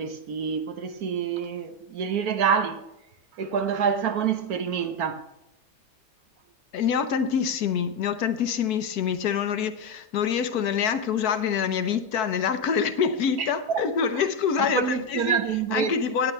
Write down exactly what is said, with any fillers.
potresti, potresti, glieli regali e quando fa il sapone sperimenta. Ne ho tantissimi, ne ho tantissimissimi, cioè non, rie- non riesco neanche a usarli nella mia vita, nell'arco della mia vita, non riesco a usarli tantissimi, anche di buona